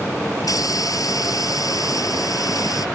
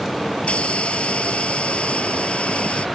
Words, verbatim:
(no speech)